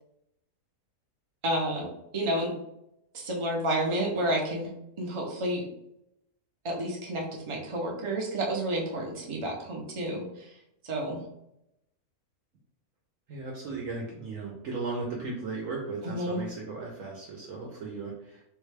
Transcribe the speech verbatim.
uh, you know, in similar environment where I can mm, hopefully at least connect with my coworkers because that was really important to me back home too. So, Yeah, absolutely. You gotta, you know, get along with the people that you work with. That's what mhm. makes it go by faster. So hopefully you